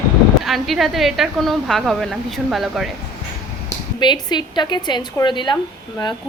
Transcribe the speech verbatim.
আন্টির হাতের এটার কোনো ভাগ হবে না, ভীষণ ভালো করে। বেডশিটটাকে চেঞ্জ করে দিলাম,